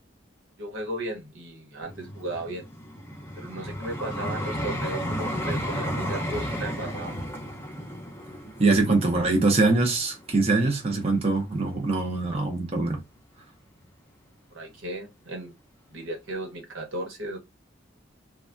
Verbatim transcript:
Yo juego bien y antes jugaba bien, pero no sé qué me pasaba en los torneos, como me jugaba algo me pasaba. ¿Y hace cuánto? ¿Por ahí doce años? ¿quince años? ¿Hace cuánto no, no, no, un torneo? Por ahí que, en, diría que dos mil catorce,